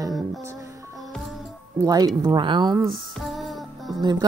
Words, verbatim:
and light browns. They've got